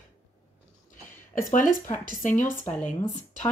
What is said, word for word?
As well as practicing your spellings,